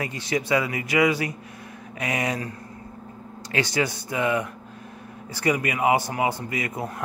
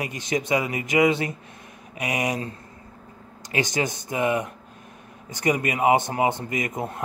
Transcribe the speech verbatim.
I think he ships out of New Jersey, and it's just uh, it's going to be an awesome, awesome vehicle.